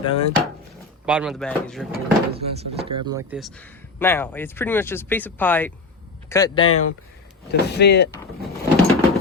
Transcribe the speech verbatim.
done. Bottom of the bag is ripping, so I just grab them like this. Now, it's pretty much just a piece of pipe cut down to fit